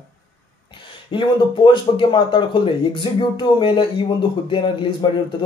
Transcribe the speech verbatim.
ಇಲ್ಲಿ ಒಂದು ಪೋಸ್ಟ್ ಬಗ್ಗೆ ಮಾತಾಡಕ್ಕೆ ಹೋದ್ರೆ ಎಕ್ಸಿಕ್ಯೂಟಿವ್ ಮೇಲೆ ಈ ಒಂದು ಹುದ್ದೆಯನ್ನು ರಿಲೀಸ್ ಮಾಡಿರುತ್ತದೆ.